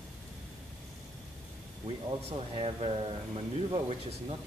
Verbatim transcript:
We also have a maneuver which is not